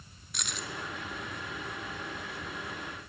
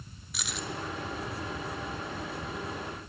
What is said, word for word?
(no speech)